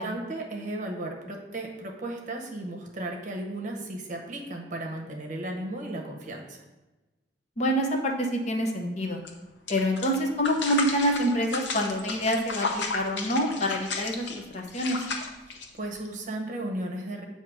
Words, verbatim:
Importante es evaluar prote- propuestas y mostrar que algunas sí se aplican para mantener el ánimo y la confianza. Bueno, esa parte sí tiene sentido. Pero entonces, ¿cómo comunican las empresas cuando una idea se va a aplicar o no para evitar esas frustraciones? Pues usan reuniones de